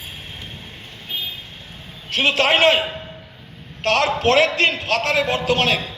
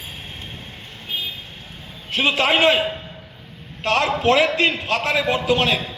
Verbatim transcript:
শুধু তাই নয়, তার পরের দিন ভাতারে বর্তমানে